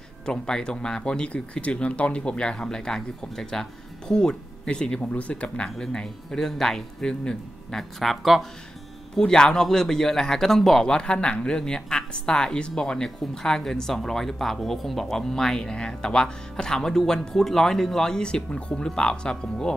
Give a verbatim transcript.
ตรงไปตรงมาเพราะนี่คือคือจุดเริ่มต้นที่ผมอยากทำรายการคือผมอยากจะพูดในสิ่งที่ผมรู้สึกกับหนังเรื่องไหนเรื่องใดเรื่องหนึ่งนะครับก็พูดยาวนอกเรื่องไปเยอะแล้วฮะก็ต้องบอกว่าถ้าหนังเรื่องนี้ A Star Is Born เนี่ยคุ้มค่าเงินสองร้อยหรือเปล่าผมก็คงบอกว่าไม่นะฮะแต่ว่าถ้าถามว่าดูวันพุธร้อยหนึ่งร้อยยี่สิบมันคุ้มหรือเปล่าสำหรับผมก็